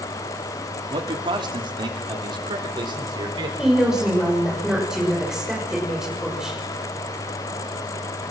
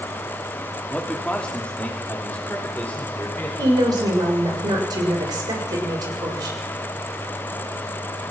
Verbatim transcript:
What do Protestants think of these perfectly sincere patrons? He knows me well enough not to have expected me to flinch.